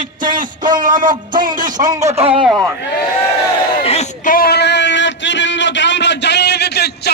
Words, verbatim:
School নামক জঙ্গি সংগঠন।